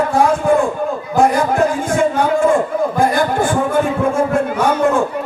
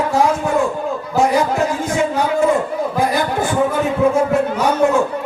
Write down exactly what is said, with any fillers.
কাজ বলো বা একটা জিনিসের নাম বলো বা একটা সরকারি প্রকল্পের নাম বলো